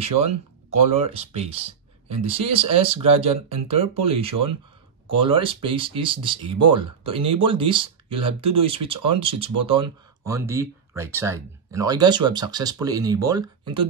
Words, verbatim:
color space. And the C S S gradient interpolation color space is disabled. To enable this, you'll have to do is switch on the switch button on the right side. And okay guys, we have successfully enabled. And to